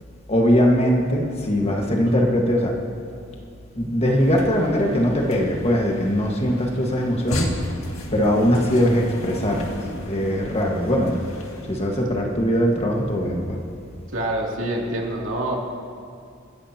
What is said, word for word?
Obviamente, si vas a ser intérprete, o sea, desligarte de la manera que no te pegue, pues, de que no sientas tú esas emociones, pero aún así debes expresar. Es raro. Bueno, si sabes separar tu vida del trabato, todo bien, pues. Claro, sí, entiendo, ¿no?